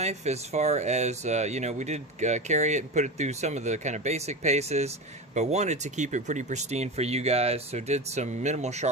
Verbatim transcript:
knife, as far as, uh, you know, we did uh, carry it and put it through some of the kind of basic paces, but wanted to keep it pretty pristine for you guys, so did some minimal sharp